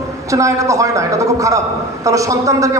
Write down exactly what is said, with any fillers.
না এটা তো হয় না, এটা তো খুব খারাপ। তাহলে সন্তানদেরকে